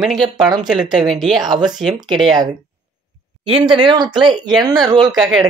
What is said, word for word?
நீங்கள் பணம் செலுத்த வேண்டிய அவசியம் கிடையாது. இந்த நிறுவனத்தில் என்ன ரோலுக்காக எடுக்க